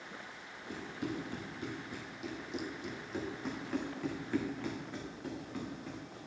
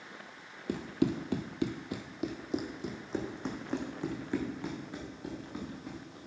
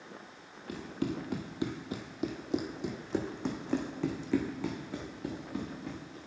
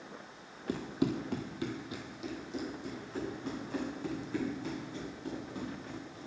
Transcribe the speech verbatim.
(no speech)